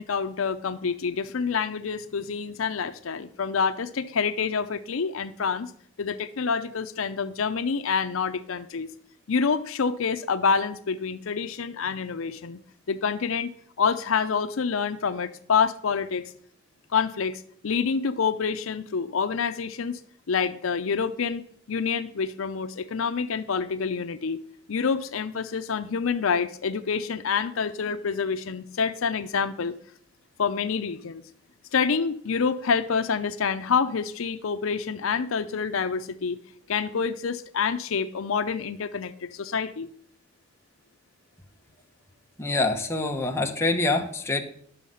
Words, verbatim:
encounter completely different languages, cuisines, and lifestyle, from the artistic heritage of Italy and France to the technological strength of Germany and Nordic countries. Europe showcased a balance between tradition and innovation. The continent also has also learned from its past politics conflicts, leading to cooperation through organizations like the European Union, which promotes economic and political unity. Europe's emphasis on human rights, education, and cultural preservation sets an example for many regions. Studying Europe helps us understand how history, cooperation, and cultural diversity can coexist and shape a modern interconnected society. Yeah, so Australia, straight